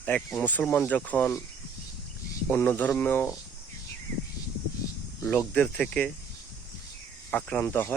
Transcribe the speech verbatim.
এক মুসলমান যখন অন্য ধর্মীয় লোকদের থেকে আক্রান্ত হয়